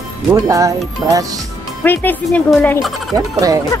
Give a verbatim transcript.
Gulay, plus... Frites din yung gulay. Siyempre.